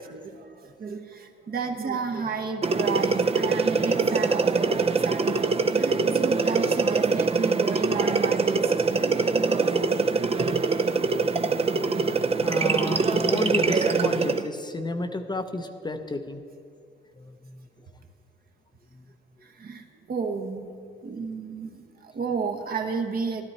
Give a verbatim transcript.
That's a high price. I'm a big fan of the sci-fi, so that's definitely going on my list. Uh, I won't be disappointed. The cinematography is breathtaking. Oh, mm, oh, I will be